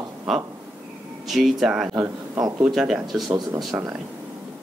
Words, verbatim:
好 ，G 在按，帮我多加两只手指头上来。